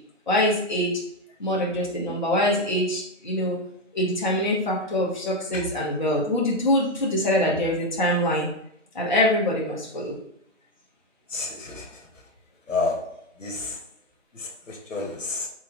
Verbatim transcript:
Why is age more than just a number? Why is age, you know, a determining factor of success and wealth? Who, did, who, who decided that there is a timeline that everybody must follow? Wow, this this question is